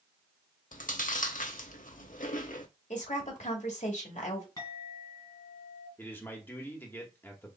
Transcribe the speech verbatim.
A scrap of conversation. I It is my duty to get at the